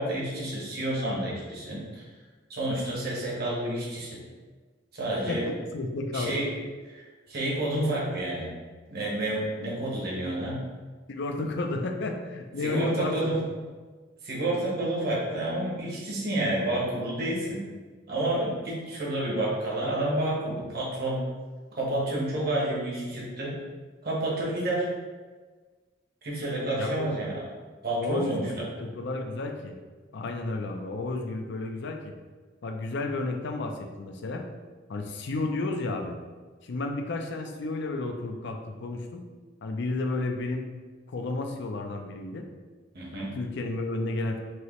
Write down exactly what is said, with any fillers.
da işçisin, C E O san da işçisin. Sonuçta S S K'lı bir işçisin. Sadece S S K'lı. şey şey kodun farklı yani. Ne, ne, ne kodu deniyor ona? Sigorta kodu. Ne o Sigorta kodu, varsa. sigorta kodu farklı ama işçisin yani. Bağkurlu değilsin. Ama git şurada bir bakkala, adam bağkurlu. Patron kapatıyorum, çok acil bir iş çıktı. Kapatır gider. Kimse de Ya karışamaz yani. o Patron sonuçta. özgürlük o kadar güzel ki. Aynen öyle abi. O özgürlük öyle güzel ki. Bak güzel bir örnekten bahsettim mesela. Hani C E O diyoruz ya abi. Şimdi ben birkaç tane C E O ile böyle oturup kalktık konuştum. Hani biri de böyle benim kodlama C E O'lardan biriydi. Hı hı. Türkiye'nin böyle önüne gelen